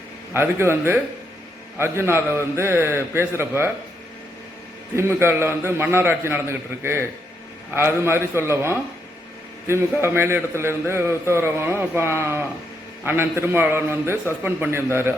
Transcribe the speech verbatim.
அதுக்கு வந்து அர்ஜுன் அதை வந்து பேசுகிறப்ப திமுகவில் வந்து மன்னராட்சி நடந்துக்கிட்டு இருக்கு அது மாதிரி சொல்லவும் திமுக மேலிடத்துலேருந்து உத்தரவும் இப்போ அண்ணன் திருமாவளவன் வந்து சஸ்பெண்ட் பண்ணியிருந்தார்.